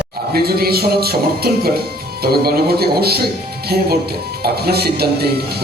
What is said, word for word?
আপনি যদি এই সনদ সমর্থন করেন তবে গণভোটে অবশ্যই হ্যাঁ ভোট দেন। আপনার সিদ্ধান্তে